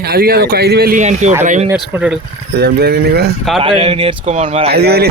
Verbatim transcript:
అది కాదు ఒక ఐదు వేలు ఇవ్వడానికి డ్రైవింగ్ నేర్చుకుంటాడు. కార్ డ్రైవింగ్ నేర్చుకోమని మరి ఐదు వేలు